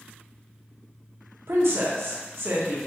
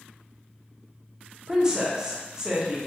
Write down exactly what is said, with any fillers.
"Princess," said he,